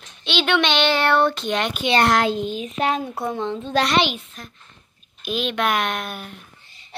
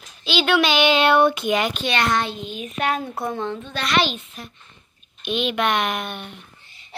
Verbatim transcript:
E do meu, que aqui é a Raíssa, no comando da Raíssa. Eba!